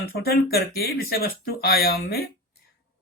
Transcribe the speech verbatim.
संशोधन करके विषय वस्तु आयाम में